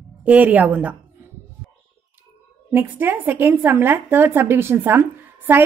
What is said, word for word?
ஏரியாவும் தான். Next second சம்ல third subdivision some.